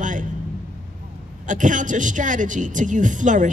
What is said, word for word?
a counter strategy to you flourish.